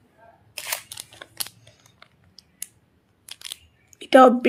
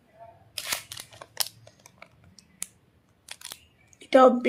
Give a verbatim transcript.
এটাও